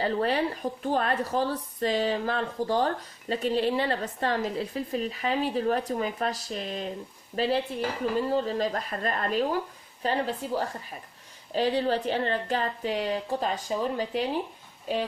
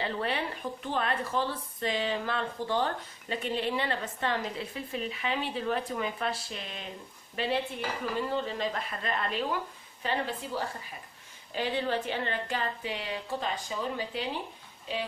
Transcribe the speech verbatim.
الوان حطوه عادي خالص مع الخضار، لكن لان انا بستعمل الفلفل الحامي دلوقتي وما ينفعش بناتي ياكلوا منه لانه يبقى حراق عليهم، فانا بسيبه اخر حاجه. دلوقتي انا رجعت قطع الشاورما تاني،